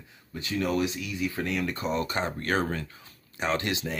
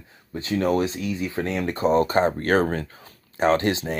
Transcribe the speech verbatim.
But, you know, it's easy for them to call Kyrie Irving out his name.